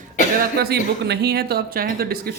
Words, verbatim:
अगर आपके पास ये बुक नहीं है तो आप चाहें तो डिस्क्रिप्शन